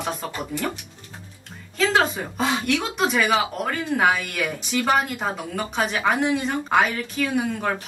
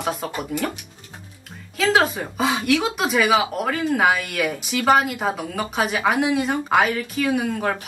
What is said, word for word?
왔었거든요. 힘들었어요. 아, 이것도 제가 어린 나이에 집안이 다 넉넉하지 않은 이상 아이를 키우는 걸